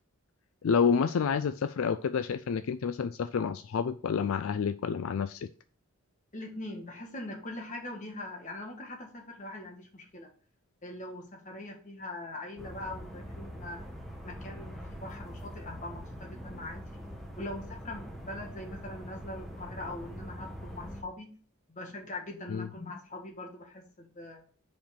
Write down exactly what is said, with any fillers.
لو مثلا عايزة تسافري أو كده، شايفة إنك أنت مثلا تسافري مع صحابك ولا مع أهلك ولا مع نفسك؟ الاتنين، بحس ان كل حاجة وليها، يعني انا ممكن حتى اسافر لوحدي ما عنديش مشكلة. لو سفرية فيها عيلة بقى ورايحين مكان فيه بحر وشاطئ هبقى مبسوطة جدا مع عيلتي. ولو مسافرة بلد زي مثلا نازلة القاهرة او ان انا هخرج مع اصحابي، بشجع جدا ان انا اكون مم. مع اصحابي برضو. بحس